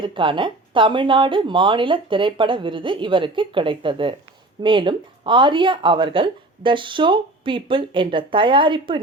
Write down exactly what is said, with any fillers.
இதற்கான தமிழ்நாடு மாநில திரைப்பட விருது இவருக்கு கிடைத்தது. மேலும் ஆர்யா அவர்கள் த ஷோ பீப்புள் என்ற தயாரிப்பு